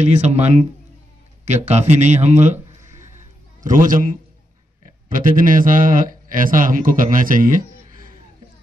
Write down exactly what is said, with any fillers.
लिए सम्मान क्या काफ़ी नहीं, हम रोज़ हम प्रतिदिन ऐसा ऐसा हमको करना चाहिए।